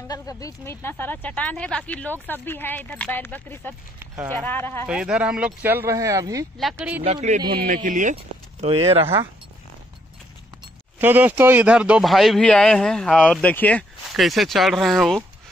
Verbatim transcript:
जंगल के बीच में इतना सारा चट्टान है, बाकी लोग सब भी है इधर, बैल बकरी सब हाँ। चरा रहा है। तो इधर हम लोग चल रहे हैं अभी लकड़ी लकड़ी ढूंढने के लिए। तो ये रहा। तो दोस्तों इधर दो भाई भी आए हैं और देखिए कैसे चढ़ रहे हैं वो।